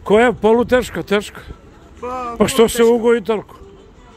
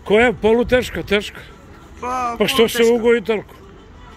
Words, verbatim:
Koja poluteška, teška? Pa što se ugoji toliko?